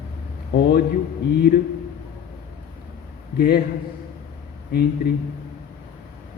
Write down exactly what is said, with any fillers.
ódio, ira, guerras entre